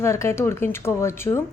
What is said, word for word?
వరకు అయితే ఉడికించుకోవచ్చు.